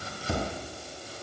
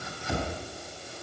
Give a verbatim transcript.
(no speech)